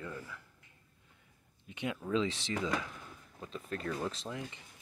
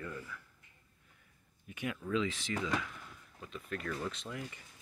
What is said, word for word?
good. You can't really see the what the figure looks like.